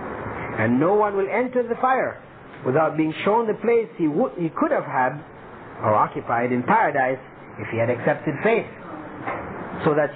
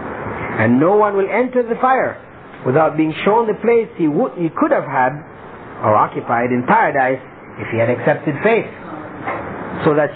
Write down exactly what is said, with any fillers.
And no one will enter the fire without being shown the place he, would, he could have had or occupied in paradise if he had accepted faith. So that